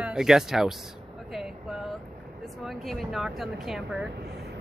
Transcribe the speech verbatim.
A guest house. Okay, well, this one came and knocked on the camper.